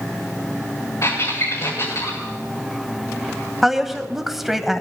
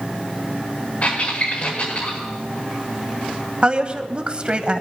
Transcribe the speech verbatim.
Alyosha, look straight at